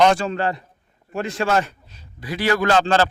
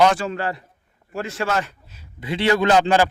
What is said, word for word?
আজ আমরা পরিষেবার ভিডিওগুলো আপনারা